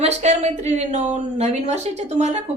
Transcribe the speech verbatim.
नमस्कार मैत्रिणींनो, नवीन वर्षाच्या तुम्हाला खूप